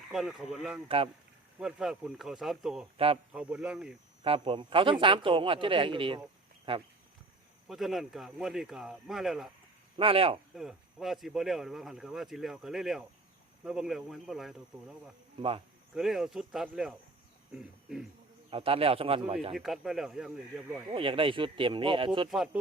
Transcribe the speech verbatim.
ก้อนเขาบนล่างครับวัดฟ้าฝุ่นเขาสามตัวครับเขาบนล่างอีกครับผมเขาทั้งสามตัวงวดที่แรกอีดีครับเพราะฉะนั้นก็งวดนี้ก็มาแล้วล่ะมาแล้วเออว่าสีบ่แล้วว่าหันกับว่าสีแล้วก็เลยแล้วมาเบิ่งแล้วมันบ่หลายตัวตัวแล้วว่าบ่ก็เลยเอาสุดตัดแล้วเอาตัดแล้วสังกันบ่จ้ะนี่กัดไปแล้วยังเรียบร้อยโอ้อยากได้ชุดเต็มนี่ชุดฟาด